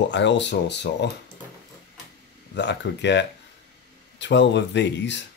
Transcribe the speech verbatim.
But I also saw that I could get twelve of these